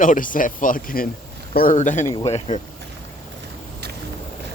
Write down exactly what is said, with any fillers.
notice that fucking bird anywhere.